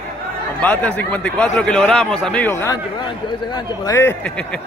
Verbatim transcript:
Combate a cincuenta y cuatro kilogramos, amigos. Gancho, gancho, ese gancho por ahí.